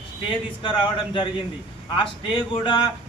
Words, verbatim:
Stay తీసుకురావడం జరిగింది. ఆ స్టే కూడా